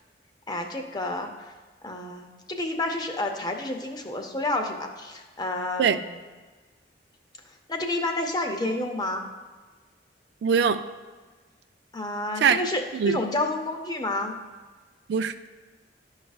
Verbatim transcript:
哎呀，这个，呃，这个一般是是呃材质是金属、塑料是吧？嗯，对，那这个一般在下雨天用吗？不用。啊、这下，个是一种嗯，交通工具吗？不是，